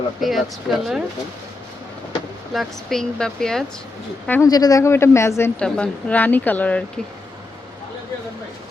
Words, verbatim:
পেঁয়াজ colour, lux pink বা পেঁয়াজ। এখন যেটা দেখাবো এটা ম্যাজেন্টা বা রানী কালার আর কি।